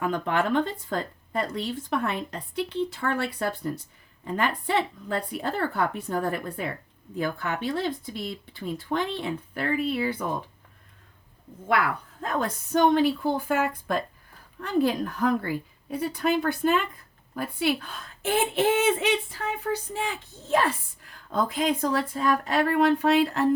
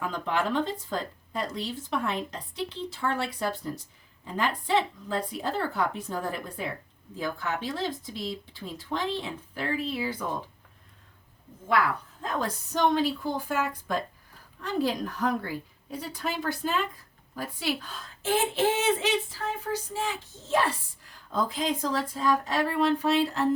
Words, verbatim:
on the bottom of its foot that leaves behind a sticky tar-like substance, and that scent lets the other okapis know that it was there. The okapi lives to be between twenty and thirty years old. Wow, that was so many cool facts, but I'm getting hungry. Is it time for snack? Let's see. It is! It's time for snack! Yes! Okay, so let's have everyone find a